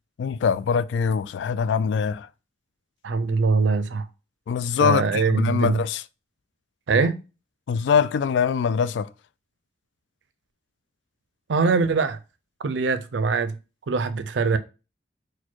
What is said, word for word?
انت اخبارك ايه وصحتك عامله ايه؟ الحمد لله والله يا صاحبي. مش ظاهر آه، كده ايه من ايام الدنيا؟ المدرسه. ايه. مش ظاهر كده من ايام المدرسه. اه، نعمل ايه بقى؟ كليات وجامعات، كل واحد بيتفرق.